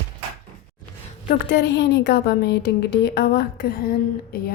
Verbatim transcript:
ዶክተር ሄኒ ጋር በመሄድ እንግዲህ እባክህን